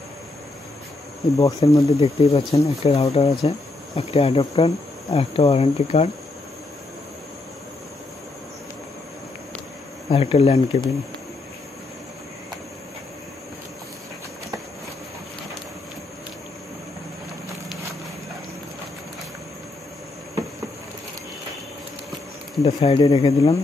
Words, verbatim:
এই বক্সের মধ্যে দেখতেই পাচ্ছেন একটা রাউটার আছে, একটা অ্যাডাপ্টার আর একটা ওয়ারেন্টি কার্ড আর একটা ল্যান্ড কেবিল। এটা সাইডে রেখে দিলাম।